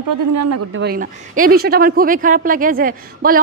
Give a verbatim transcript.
প্রতিদিন রান্না করতে পারি না। এই বিষয়টা আমার খুবই খারাপ লাগে যে বলে